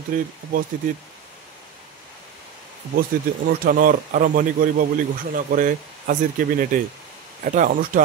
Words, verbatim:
মন্ত্রীর উপস্থিতিত উপস্থিতি অনুষ্ঠানৰ আৰম্ভণি কৰিব বুলি ঘোষণা কৰে আজিৰ কেবিনেটে। এটা অনুষ্ঠান